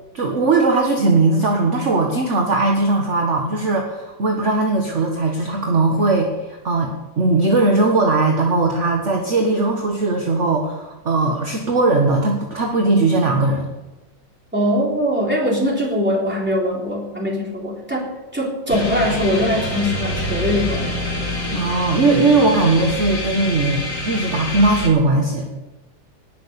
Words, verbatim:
就我也不知道它具体的名字叫什么，但是我经常在 I G 上刷到，就是我也不知道它那个球的材质，它可能会呃，你一个人扔过来，然后它在借力扔出去的时候，呃，是多人的，它不它不一定局限两个人。哦，哎，我真的这个我我还没有玩过，还没听说过。但就总的来说，我就还挺喜欢球类运动的。哦，因为因为我感觉是跟你一直打乒乓球有关系。